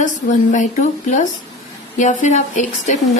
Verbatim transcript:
plus one by two plus, या फिर आप एक स्टेप